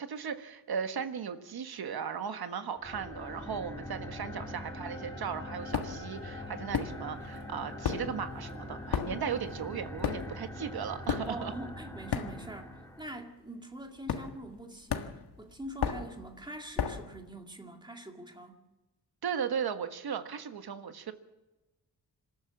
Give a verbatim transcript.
它就是呃山顶有积雪啊，然后还蛮好看的。然后我们在那个山脚下还拍了一些照，然后还有小溪，还在那里什么啊、呃、骑了个马什么的。年代有点久远，我有点不太记得了。哦、没事没事。那你除了天山乌鲁木齐，我听说还有什么喀什，是不是你有去吗？喀什古城？对的对的，我去了喀什古城，我去了。